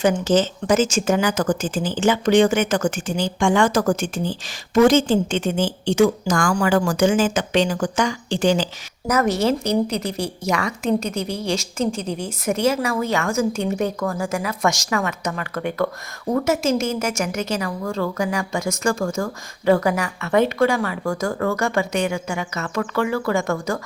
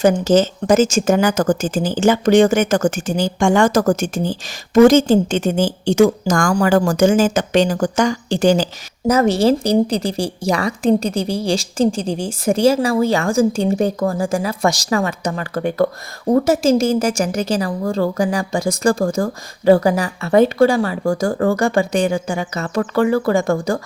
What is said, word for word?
ಟಿಫನ್ಗೆ ಬರೀ ಚಿತ್ರಾನ್ನ ತಗೋತಿದ್ದೀನಿ, ಇಲ್ಲ ಪುಳಿಯೋಗರೆ ತಗೋತಿದ್ದೀನಿ, ಪಲಾವ್ ತಗೋತಿದ್ದೀನಿ, ಪೂರಿ ತಿಂತಿದ್ದೀನಿ. ಇದು ನಾವು ಮಾಡೋ ಮೊದಲನೇ ತಪ್ಪೇನು ಗೊತ್ತಾ? ಇದೇನೆ. ನಾವು ಏನು ತಿಂತಿದ್ದೀವಿ, ಯಾಕೆ ತಿಂತಿದ್ದೀವಿ, ಎಷ್ಟು ತಿಂತಿದ್ದೀವಿ, ಸರಿಯಾಗಿ ನಾವು ಯಾವುದನ್ನು ತಿನ್ನಬೇಕು ಅನ್ನೋದನ್ನು ಫಸ್ಟ್ ನಾವು ಅರ್ಥ ಮಾಡ್ಕೋಬೇಕು. ಊಟ ತಿಂಡಿಯಿಂದ ಜನರಿಗೆ ನಾವು ರೋಗನ ಬರೆಸ್ಲೂಬಹುದು, ರೋಗನ ಅವಾಯ್ಡ್ ಕೂಡ ಮಾಡ್ಬೋದು, ರೋಗ ಬರದೇ ಇರೋ ಥರ ಕಾಪಾಡ್ಕೊಳ್ಳೂ ಕೂಡಬಹುದು.